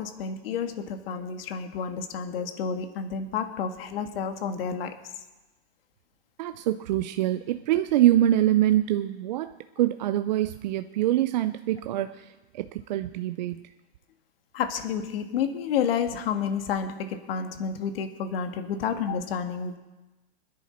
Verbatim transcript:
spent years with her families trying to understand their story and the impact of HeLa cells on their lives. That's so crucial. It brings a human element to what could otherwise be a purely scientific or ethical debate. Absolutely, it made me realize how many scientific advancements we take for granted without understanding